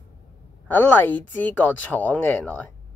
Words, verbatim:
喺荔枝角廠嘅原來。